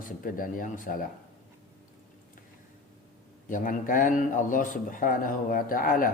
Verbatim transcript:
sempit dan yang salah. Jangankan Allah Subhanahu wa taala,